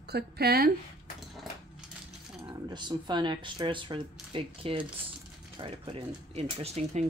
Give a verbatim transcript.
click pen, um, just some fun extras for the big kids. Try to put in interesting things